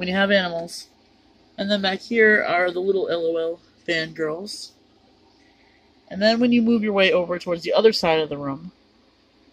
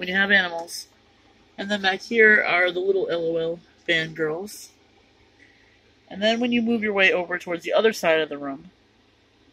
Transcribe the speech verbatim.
when you have animals. And then back here are the little LOL fangirls. And then when you move your way over towards the other side of the room,